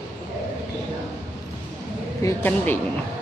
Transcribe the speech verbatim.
cái cánh điện